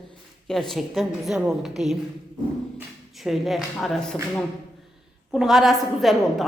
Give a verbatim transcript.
Gerçekten güzel oldu diyeyim. Şöyle arası bunun. Bunun arası güzel oldu.